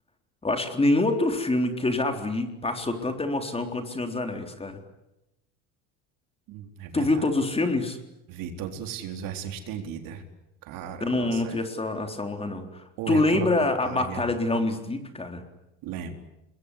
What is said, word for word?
Eu acho que nenhum outro filme que eu já vi passou tanta emoção quanto O Senhor dos Anéis, cara. Hum, É Tu viu todos verdade. os filmes? Vi todos os filmes, versão estendida. Eu Cara, não, não tive nossa. essa, essa honra, não. Ou Tu é aquela lembra a batalha? Batalha de Helm's Deep, cara? Lembro.